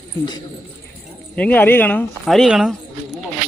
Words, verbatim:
எங்கே அரிய காணும் அரிய காணும்